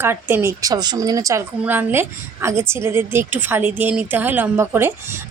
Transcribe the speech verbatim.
কাটতে নেই। সবসময় যেন চাল কুমড়ো আনলে আগে ছেলেদের দিয়ে একটু ফালি দিয়ে নিতে হয় লম্বা করে।